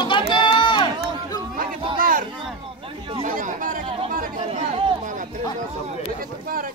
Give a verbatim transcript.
Hay que tocar. Hay que tocar, hay que tocar, hay que tocar. Hay que tocar.